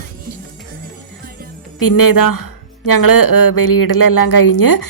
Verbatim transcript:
പിന്നെ ഇതാ ഞങ്ങൾ ബലിയിടലെല്ലാം കഴിഞ്ഞ്